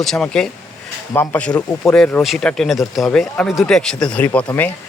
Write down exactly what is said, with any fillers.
বলছে আমাকে বাম পাশের উপরের রশিটা টেনে ধরতে হবে। আমি দুটো একসাথে ধরি প্রথমে।